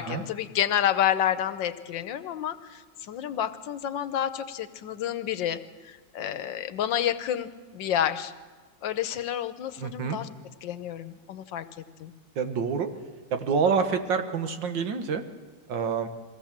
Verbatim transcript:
Hı Ya, hı. tabii genel haberlerden de etkileniyorum ama sanırım baktığın zaman daha çok, işte, tanıdığım biri, eee, bana yakın bir yer, öyle şeyler olduğunda Hı sanırım hı. daha çok etkileniyorum. Onu fark ettim. Ya, doğru. Ya, bu doğal afetler konusuna gelince, aaa